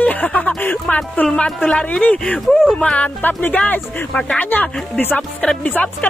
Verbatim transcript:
Mantul-mantul hari ini. Uh, mantap nih guys. Makanya di subscribe, di subscribe.